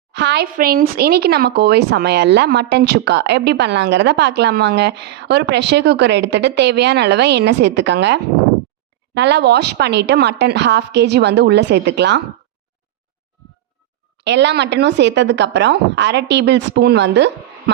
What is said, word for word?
Hi friends, இன்றைக்கி நம்ம கோவை சமையலில் மட்டன் சுக்கா எப்படி பண்ணலாங்கிறத பார்க்கலாமாங்க. ஒரு ப்ரெஷர் குக்கர் எடுத்துகிட்டு தேவையான அளவு எண்ணெய் சேர்த்துக்கோங்க. நல்லா வாஷ் பண்ணிவிட்டு மட்டன் ஹாஃப் கேஜி வந்து உள்ளே சேர்த்துக்கலாம். எல்லா மட்டனும் சேர்த்ததுக்கப்புறம் அரை டேபிள் ஸ்பூன் வந்து